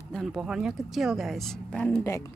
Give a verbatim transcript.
Dan pohonnya kecil guys, pendek.